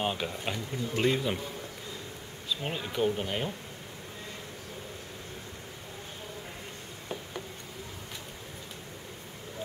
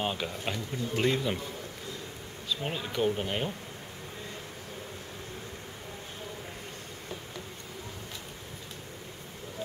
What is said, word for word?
Lager. I wouldn't believe them. It's more like a golden ale.